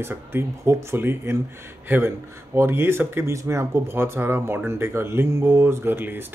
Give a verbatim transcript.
सकती hopefully in heaven. और ये सबके बीच में आपको बहुत सारा मॉडर्न डे का लिंगोस, गर्ली